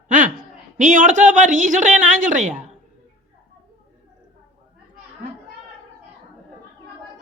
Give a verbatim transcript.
ஆ நீ உடச்சதை பாரு, நீ சொல்கிறியா நான் சொல்கிறியா?